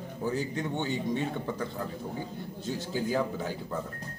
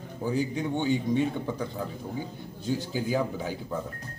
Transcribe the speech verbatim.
और एक दिन वो एक मील का पत्थर साबित होगी, जो इसके लिए आप बधाई के पात्र हैं।